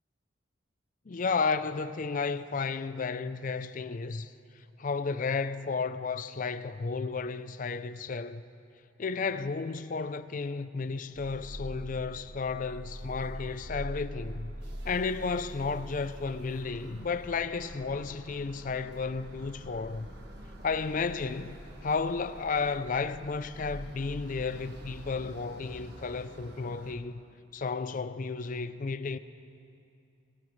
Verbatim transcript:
Yeah, another thing I find very interesting is how the Red Fort was like a whole world inside itself. It had rooms for the king, ministers, soldiers, gardens, markets, everything. And it was not just one building, but like a small city inside one huge fort. I imagine how li- uh, life must have been there with people walking in colorful clothing, sounds of music, meeting